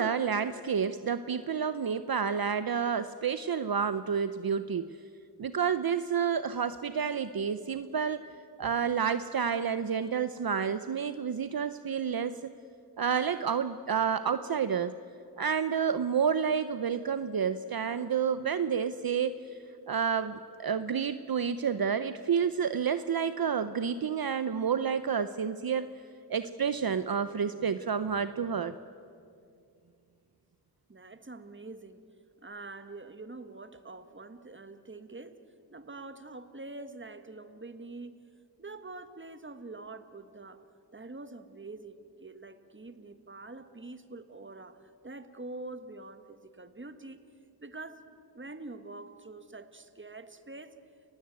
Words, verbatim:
the landscapes, the people of Nepal add a special warmth to its beauty because this uh, hospitality, simple uh, lifestyle, and gentle smiles make visitors feel less uh, like out, uh, outsiders and uh, more like welcome guests. And uh, when they say uh, uh, greet to each other, it feels less like a greeting and more like a sincere expression of respect from heart to heart. That's amazing. And you you know what? Often th- I'll think is about how place like Lumbini, the birthplace of Lord Buddha, that was amazing. It, like give Nepal a peaceful aura that goes beyond physical beauty. Because when you walk through such scared space,